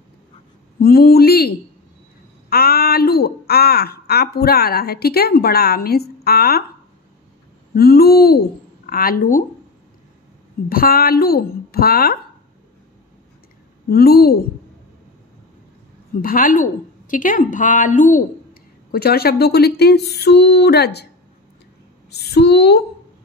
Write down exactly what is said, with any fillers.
मूली, आलू, आ आ पूरा आ रहा है, ठीक है, बड़ा मीन्स आ लू, आलू, भालू, भा लू, भालू, ठीक है, भालू। कुछ और शब्दों को लिखते हैं, सूरज, सू